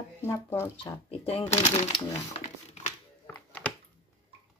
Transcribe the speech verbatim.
na pork chop. Ito ingredients nila.